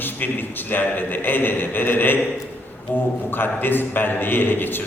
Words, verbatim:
işbirlikçilerle de el ele vererek bu mukaddes belleği ele geçirdi.